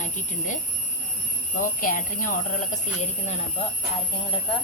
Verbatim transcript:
മാറ്റിയിട്ടുണ്ട്. അപ്പോൾ കാറ്ററിംഗ് ഓർഡറുകളൊക്കെ സ്വീകരിക്കുന്നതാണ്. അപ്പോൾ ആർക്കെങ്കിലുമൊക്കെ